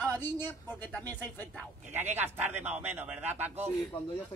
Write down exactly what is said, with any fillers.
a la viña porque también se ha infectado. Que ya llegas tarde más o menos, ¿verdad, Paco? Sí, cuando ya